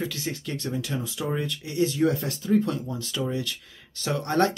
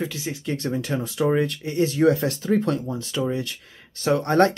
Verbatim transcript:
fifty-six gigs of internal storage. It is U F S three point one storage, so I like